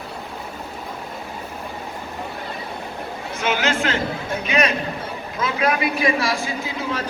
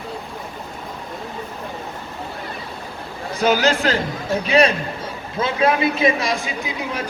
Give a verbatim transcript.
So listen, again, programming kenna asitti dhumate